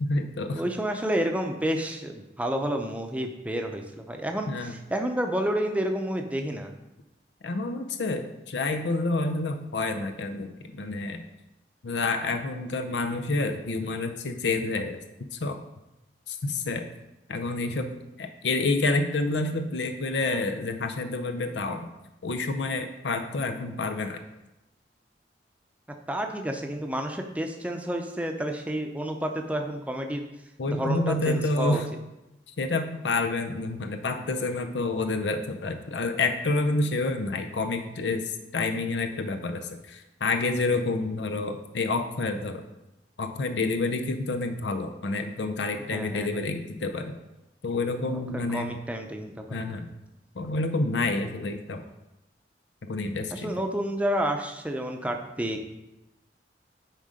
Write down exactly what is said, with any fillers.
ওই তো। ওই সময় আসলে এরকম বেশ ভালো ভালো মুভি বের হয়েছিল ভাই। এখন হ্যাঁ, এখনকার বলিউডে কিন্তু এরকম মুভি দেখি না। এখন হচ্ছে ট্রাই করলেও আসলে হয় না কেন কি মানে রা- এখনকার মানুষের হিউমার হচ্ছে চেঞ্জ হয়ে গেছে বুঝছো? বুঝছে? এখন এইসব এর এই ক্যারেক্টার গুলো আসলে প্লে করে যে হাসাইতে পারবে তাও না। ওই সময় পারতো, এখন পারবে না। না, তা ঠিক আছে, কিন্তু মানুষের টেস্ট চেঞ্জ হয়েছে, তাহলে সেই অনুপাতে তো এখন কমেডির ওই ধরনটা অনুপাতে চেঞ্জ তো হওয়া উচিত। সেটা পারবেন, মানে পারতেছে না তো ওদের ব্যর্থতা। আর অ্যাক্টরও কিন্তু সেভাবে নাই, কমিক টাইমিং এর একটা ব্যাপার আছে। আগে যেরকম ধরো এই অক্ষয়ের ধরো, অক্ষয় ডেলিভারি কিন্তু অনেক ভালো, মানে একদম কারেক্ট হ্যাঁ টাইমে হ্যাঁ হ্যাঁ, ডেলিভারি দিতে পারে। তো ওইরকম মানে কমিক টাইমটা কিন্তু ভালো। হ্যাঁ হ্যাঁ, ও- ওইরকম নাই আসলে একদম এখন আসলে ইন্ডাস্ট্রিতে। নতুন যারা আসছে যেমন কার্তিক,